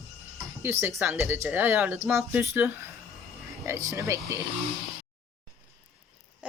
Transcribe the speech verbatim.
yüz seksen dereceye ayarladım altlı üstlü. Evet, şimdi bekleyelim.